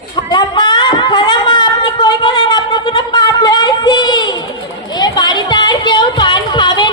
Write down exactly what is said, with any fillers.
খালাম্মা খালাম্মা আপনি কই গেলেন? আপনার জন্য পান লয়ে আইছি। এ বাড়িতে আর কেউ পান খাবে